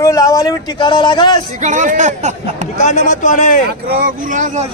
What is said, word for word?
लावाले टिकाणा लागस टिकाणा मत